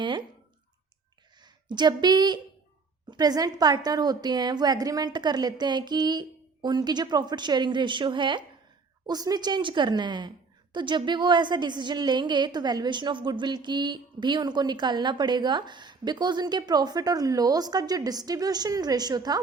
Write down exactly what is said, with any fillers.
हैं, जब भी प्रेजेंट पार्टनर होते हैं वो एग्रीमेंट कर लेते हैं कि उनकी जो प्रॉफिट शेयरिंग रेशियो है उसमें चेंज करना है, तो जब भी वो ऐसा डिसीजन लेंगे तो वैल्यूएशन ऑफ गुडविल की भी उनको निकालना पड़ेगा, बिकॉज उनके प्रॉफिट और लॉस का जो डिस्ट्रीब्यूशन रेशियो था